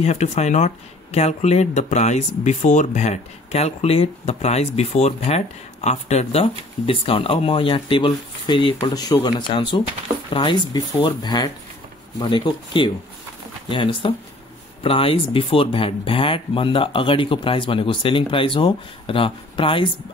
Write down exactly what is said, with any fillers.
We have to find out, calculate the price before V A T. Calculate the price before V A T after the discount. अब म यहाँ table फेरि एकपल्ट show गर्न चाहन्छु. Price before V A T भनेको के हो? यहाँ हेर्नुस् त, price before V A T. V A T भन्दा अगाडिको प्राइस भनेको सेलिङ प्राइस हो र प्राइस